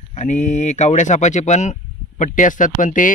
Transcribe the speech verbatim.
आणि कावड्या सापाचे पण पट्टे असतात, पण ते